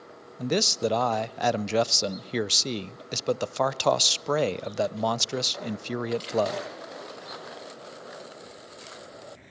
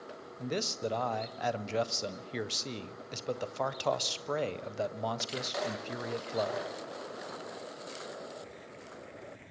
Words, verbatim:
And this that I, Adam Jeffson, here see is but the far-tossed spray of that monstrous, infuriate flood.